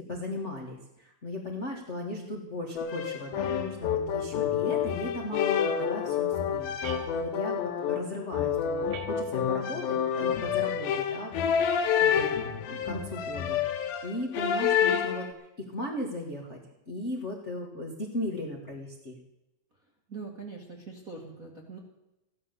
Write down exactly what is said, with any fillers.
позанимались. Но я понимаю, что они ждут больше, большего, да, потому что вот еще и это, и это мало, давай все успеем. Вот я вот разрываюсь, думаю, хочется поработать, подзаработать, да, к концу года. И понимаю, что нужно вот и к маме заехать, и вот с детьми время провести. Да, конечно, очень сложно, когда так, ну,